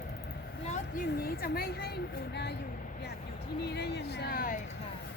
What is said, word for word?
แล้วอย่างนี้จะไม่ให้หนูนาอยู่อยากอยู่ที่นี่ได้ยังไงใช่ค่ะ